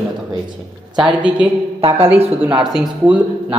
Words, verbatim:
পরিণত হয়েছে। চারিদিকে তাকালেই শুধু নার্সিং স্কুল,